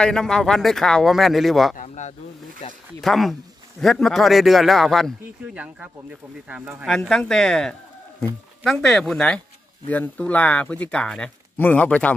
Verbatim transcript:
ไอ้น้ำอาพันได้ข่าวว่าแม่นนี่รีบบอกทำเฮ็ดมาทอได้เดือนแล้วอาพันที่ชื่อหยังครับผมเดี๋ยวผมจะถามเราให้อันตั้งแต่ตั้งแต่พุ่นไหนเดือนตุลาพฤศจิกาเนี่ยมือเขาไปทำ